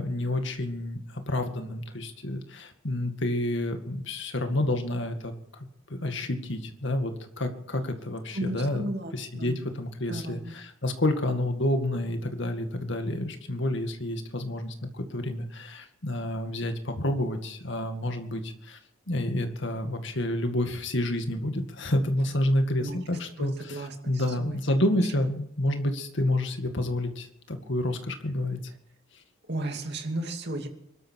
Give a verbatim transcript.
не очень оправданным. То есть, э, м, ты всё равно должна это как бы ощутить, да, вот как как это вообще, Ну, да, согласна. посидеть в этом Да. кресле, насколько оно удобно и так далее, и так далее. Ш тем более, если есть возможность на какое-то время, а, взять, попробовать. А, может быть, э, это вообще любовь всей жизни будет, это массажное Ой, кресло. я Так с тобой что согласна. Всё, да, теперь задумайся, может быть, ты можешь себе позволить такую роскошь, как говорится. Ой, слушай, ну всё, я